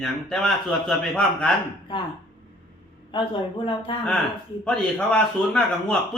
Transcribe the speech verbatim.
อย่างแต่ว่าสวดสวดไปพร้อมกันค่ะเราสวดผู้เราท่าพอดีเขาว่าศูนย์มากกับงวก